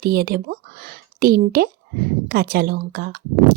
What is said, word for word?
দিয়ে দেব তিনটে কাঁচা লঙ্কা।